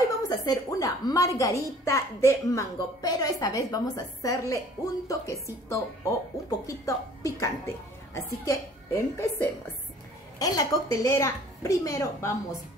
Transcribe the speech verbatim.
Hoy vamos a hacer una margarita de mango, pero esta vez vamos a hacerle un toquecito o un poquito picante. Así que empecemos. En la coctelera primero vamos